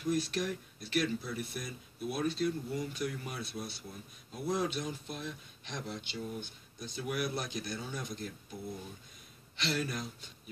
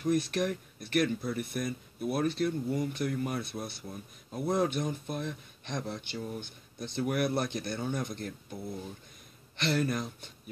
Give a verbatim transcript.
Tweetscape is getting pretty thin. The water's getting warm, so you might as well swim. My world's on fire, how about yours? That's the way I like it, they don't ever get bored. Hey now.